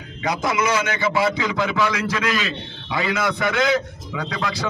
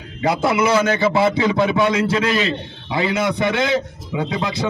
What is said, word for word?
గతంలో అనేక పార్టీలు పరిపాలించినవి అయినా సరే ప్రతిపక్ష